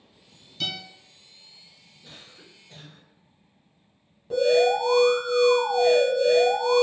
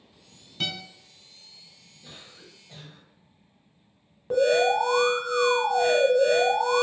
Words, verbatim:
(no speech)